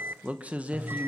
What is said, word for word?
Looks as if you